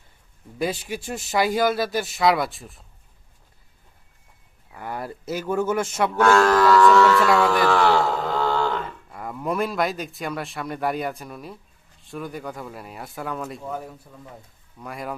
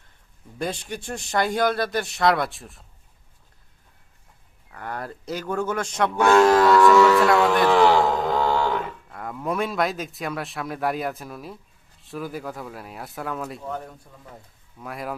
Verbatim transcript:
বেশ কিছু শাহিওয়াল জাতের ষাঁড় বাছুর, আর এই গরুগুলো সবগুলো কালেকশন করেছেন আমাদের মমিন ভাই। দেখছি আমরা সামনে দাঁড়িয়ে আছেন উনি, শুরুতে কথা বলে নেই। আসসালামু আলাইকুম। ওয়া আলাইকুম সালাম ভাই। মাহের